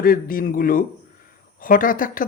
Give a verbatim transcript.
দিনগুলো হঠাৎ একটা